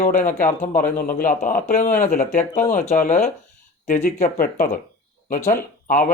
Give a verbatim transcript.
ഇവിടെ എന്നൊക്കെ അർത്ഥം പറയുന്നുണ്ടെങ്കിൽ അത്ര അത്രയൊന്നും അതിനകത്തില്ല. ത്യക്തം എന്ന് വെച്ചാൽ ത്യജിക്കപ്പെട്ടത് എന്ന് വെച്ചാൽ അവൻ